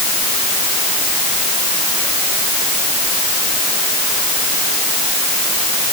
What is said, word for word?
(no speech)